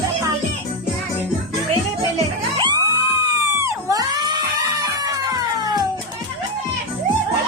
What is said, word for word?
Pili, pili.